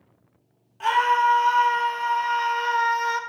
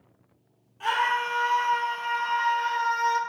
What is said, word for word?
(no speech)